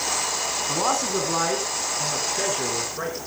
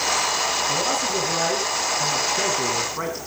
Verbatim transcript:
Velocity of light and its schedule is right